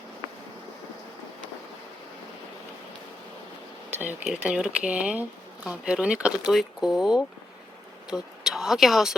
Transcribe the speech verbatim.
자, 여기 일단 이렇게 어, 베로니카도 또 있고, 또 저기 하우스